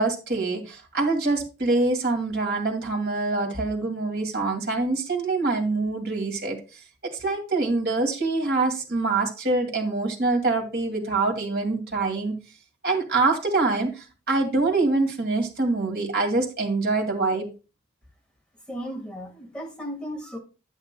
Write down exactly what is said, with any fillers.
stay, I will just play some random Tamil or Telugu movie songs and instantly my mood reset. It's like the industry has mastered emotional therapy without even trying. And after time, I don't even finish the movie. I just enjoy the vibe. Same here. There's something so